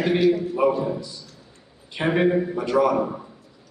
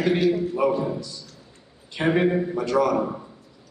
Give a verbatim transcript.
Anthony Lopez, Kevin Madrano,